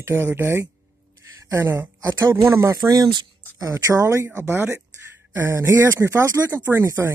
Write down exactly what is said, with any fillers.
the other day. And uh, I told one of my friends, uh, Charlie, about it. And he asked me if I was looking for anything.